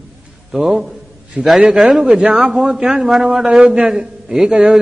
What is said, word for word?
તો સીતાજીએ કહેલું કે જ્યાં આંખ હોય ત્યાં જ મારા માટે અયોધ્યા છે. એક જ અયોધ્યા